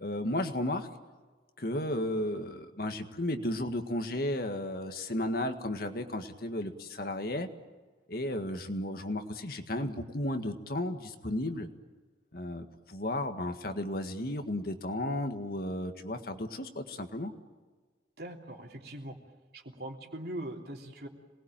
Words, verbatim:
Heu, moi, je remarque que, heu, ben, j'ai plus mes deux jours de congé, heu, sémanal comme j'avais quand j'étais, beh, le petit salarié et heu, je me je remarque aussi que j'ai quand même beaucoup moins de temps disponible, heu, pour pouvoir, ben, faire des loisirs ou me détendre ou, heu, tu vois, faire d'autres choses, quoi, tout simplement. D'accord, effectivement. Je comprends un petit peu mieux, heu, ta situation.